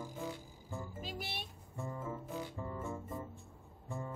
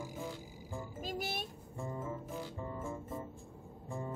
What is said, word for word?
咪咪。